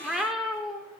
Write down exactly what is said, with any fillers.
(no speech)